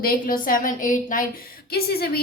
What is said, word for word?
देख लो, seven eight nine किसी से भी